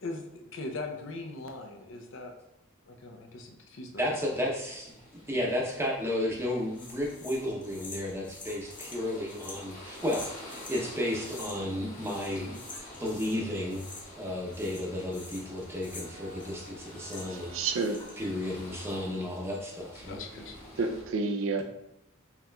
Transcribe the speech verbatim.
Is, okay, that green line, is that, okay, I'm just confused. That's, a, that's, yeah, that's got no, there's no wiggle room there. That's based purely on, well, it's based on my believing uh, data that other people have taken for the distance of the sun and sure. period of the sun and all that stuff. That's good. The, the, uh,